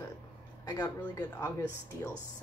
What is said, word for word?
I got really good August deals.